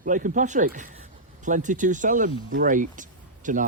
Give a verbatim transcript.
Blake and Patrick, plenty to celebrate tonight.